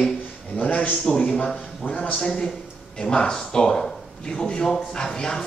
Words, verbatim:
ενώ είναι αριστούργημα, μπορεί να μας φαίνεται εμάς τώρα λίγο πιο αδιάφορο.